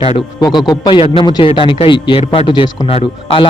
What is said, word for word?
ఒక గొప్ప యజ్ఞము చేయటానికై ఏర్పాటు చేసుకున్నాడు. అలా